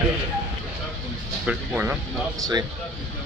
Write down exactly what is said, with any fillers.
Bueno, sí.